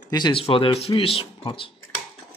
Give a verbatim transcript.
This is for the fuse pot.